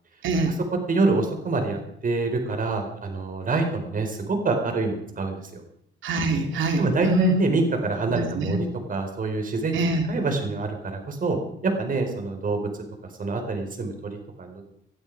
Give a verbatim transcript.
あそええ。こって夜遅くまでやってるから、あの、ライトもね、すごく明るいのを使うんですよ。はいはい。でも大うん。体ね、民家から離れたそうですね。森とか、そういう自然に近いええ。場所にあるからこそ、やっぱね、その動物とかその辺りに住む鳥とかの